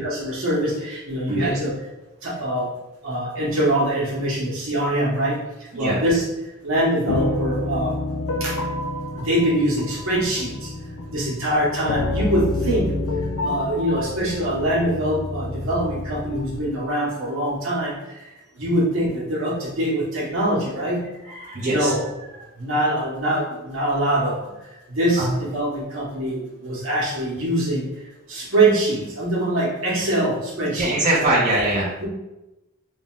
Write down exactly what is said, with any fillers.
customer service. You know, you mm-hmm. had to t- uh, uh, enter all the information in C R M, right? Well, yeah. this land developer, uh, they've been using spreadsheets this entire time. You would think, uh, you know, especially a land develop, uh, development company who's been around for a long time, you would think that they're up to date with technology, right? Yes. No, not, not, not a lot of them. This uh-huh. development company was actually using spreadsheets. I'm talking like Excel spreadsheets. Yeah, Excel file, yeah, yeah, yeah.